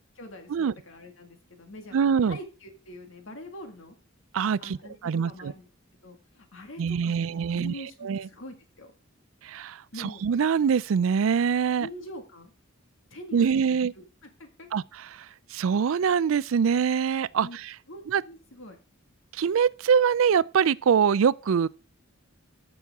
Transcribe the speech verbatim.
兄弟で育っうん。たからあれなんですけど、メジャーのうん。ハイキューっていうね、バレーボールの、ああ、聞いたこあの、とあります。ドラマがあるんですけど、あれへとかのアニメーションえ。すごいですよ。そもううなんですね。臨場感、手に汗握ええ。る。あ、そうなんですね。あ、もう、ほんまとにすごい。鬼滅はね、やっぱりこうよく